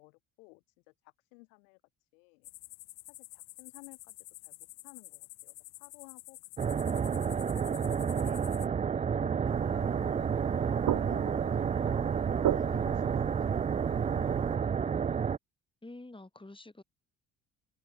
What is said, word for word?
어렵고 진짜 작심삼일같이 사실 작심삼일까지도 잘 못하는 것 같아요. 막 하루 하고 음 아 그러시군